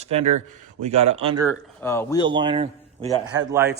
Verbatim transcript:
fender. We got an under uh, wheel liner. We got headlights.